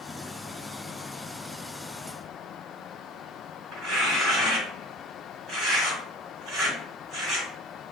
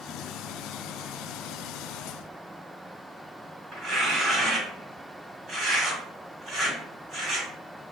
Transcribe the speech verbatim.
(no speech)